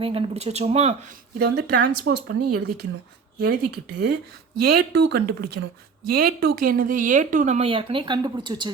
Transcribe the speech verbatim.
கண்டுபிடிச்சி வச்சோமா. இதை வந்து டிரான்ஸ்போஸ் பண்ணி எழுதிக்கணும். எழுதிக்கிட்டு ஏ டூ கண்டுபிடிக்கணும். ஏ டூக்கு என்னது, ஏ டூ நம்ம ஏற்கனவே கண்டுபிடிச்சி வச்சது